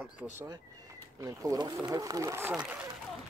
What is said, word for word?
month or so, and then pull it off, and hopefully it's uh,